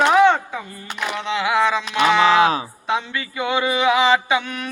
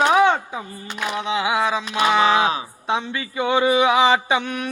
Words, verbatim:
ஆட்டம் அவதாரம்மா தம்பிக்கு ஒரு ஆட்டம்